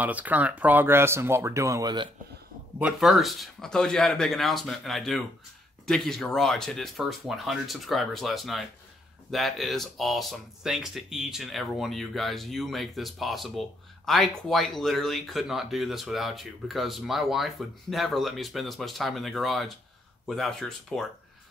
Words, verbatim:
its current progress and what we're doing with it. But first, I told you I had a big announcement, and I do. Dickey's Garage hit its first one hundred subscribers last night. That is awesome. Thanks to each and every one of you guys. You make this possible. I quite literally could not do this without you, because my wife would never let me spend this much time in the garage without your support.